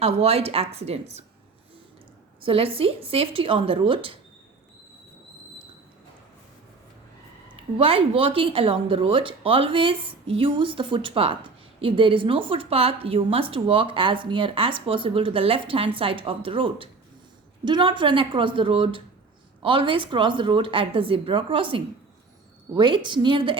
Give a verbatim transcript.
avoid accidents. So let's see safety on the road. While walking along the road, always use the footpath. If there is no footpath, you must walk as near as possible to the left-hand side of the road. Do not run across the road. Always cross the road at the zebra crossing. Wait near the